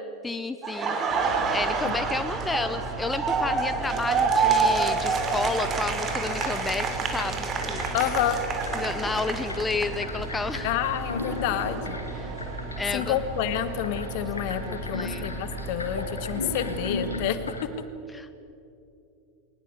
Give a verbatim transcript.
Sim, sim. É, Nickelback é uma delas. Eu lembro que eu fazia trabalho de, de escola com a música do Nickelback, sabe? Aham. Na, na aula de inglês, aí colocava. Ah, é verdade. É, Simple go- Plan também teve uma época que eu gostei bastante. Eu tinha um C D até.